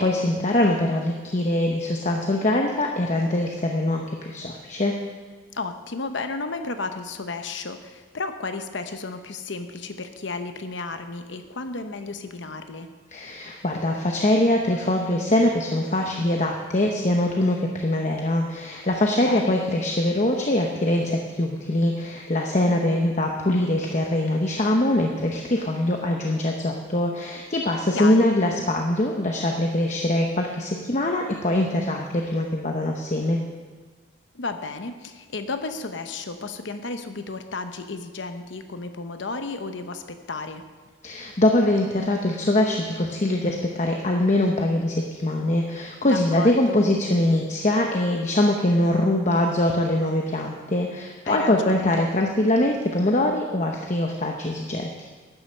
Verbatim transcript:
Poi si imparano per arricchire di sostanza organica e rendere il terreno anche più soffice. Ottimo, beh, non ho mai provato il sovescio, però quali specie sono più semplici per chi ha le prime armi e quando è meglio seminarle? Guarda, facelia, trifoglio e senape sono facili e adatte sia in autunno che primavera. La facelia poi cresce veloce e attira insetti utili. La senape va a pulire il terreno, diciamo, mentre il trifoglio aggiunge azoto. Ti basta Chiaro? seminarle a spaglio, lasciarle crescere qualche settimana e poi interrarle prima che vadano a seme. Va bene. E dopo il sovescio posso piantare subito ortaggi esigenti come pomodori o devo aspettare? Dopo aver interrato il sovescio ti consiglio di aspettare almeno un paio di settimane, così la D'accordo, decomposizione inizia e diciamo che non ruba azoto alle nuove piante. hai Poi puoi ragione. piantare tranquillamente pomodori o altri ortaggi esigenti.